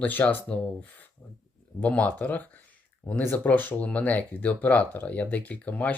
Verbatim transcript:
одночасно в, в аматорах. Вони запрошували мене як відеооператора. Я декілька матчів